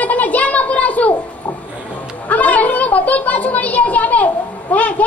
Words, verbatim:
તમે જેલમાં પુરાવશું. અમારા ગુરુનું બધું જ પાછું મળી જાય છે. અમે